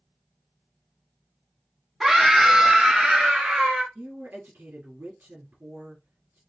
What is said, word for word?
Here were educated rich and poor,